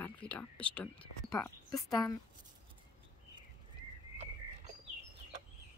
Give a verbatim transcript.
wieder, bestimmt. Super, bis dann.